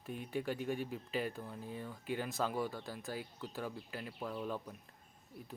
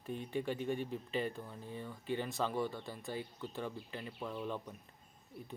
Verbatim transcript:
तर इथे कधी कधी बिबट्या येतो आणि किरण सांगत होता त्यांचा एक कुत्रा बिबट्याने पळवला पण इथून.